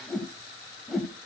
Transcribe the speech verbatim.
(no speech)